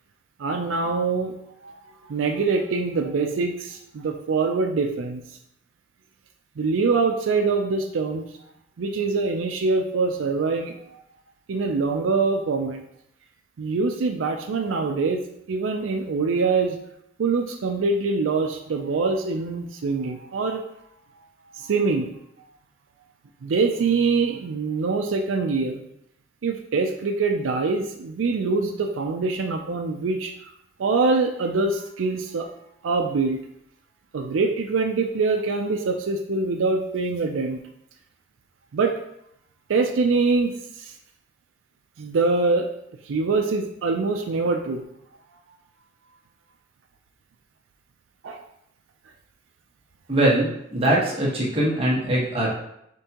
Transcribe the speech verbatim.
are now neglecting the basics, the forward defense. They live outside of the storms, which is an initial for surviving in a longer format. You see batsmen nowadays, even in O D Is, who looks completely lost the balls in swinging or seaming. They see no second gear. If Test cricket dies, we lose the foundation upon which all other skills are built. A great T twenty player can be successful without paying a dent. But Test innings, the reverse is almost never true. Well, that's a chicken and egg argument.